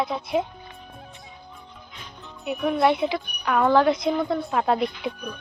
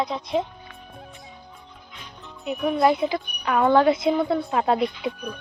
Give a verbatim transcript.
গাছ আছে। এখন গাছ একটা আওলা গাছের মতন পাতা দেখতে পুরো।